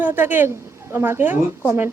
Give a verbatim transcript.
থাকে আমাকে কমেন্ট